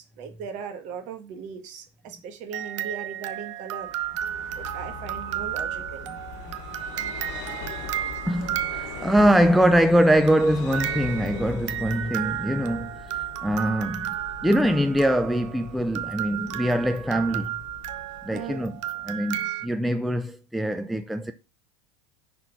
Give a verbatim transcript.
Like there are a lot of beliefs, especially in India, regarding color, which I find more logical. Ah, I got, I got, I got this one thing. I got this one thing. You know, uh, you know, in India, we people, I mean, we are like family. Like you Yeah, know, I mean, your neighbors, they are- they consider